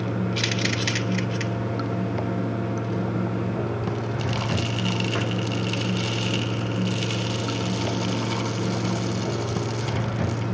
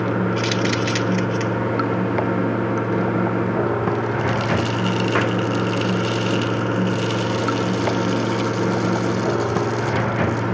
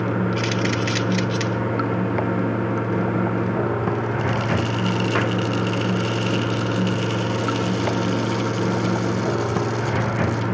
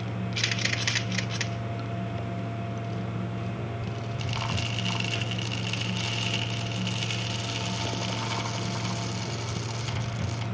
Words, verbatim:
(no speech)